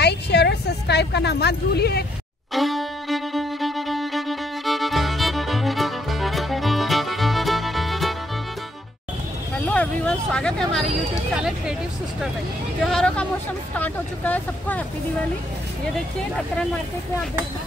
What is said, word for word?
Like share और subscribe करना मत भूलिए। हेलो एवरीवन, स्वागत है हमारे यूट्यूब चैनल क्रिएटिव सिस्टर में। त्योहारों का मौसम स्टार्ट हो चुका है, सबको हैप्पी दिवाली। ये देखिए कतरन मार्केट में आप देख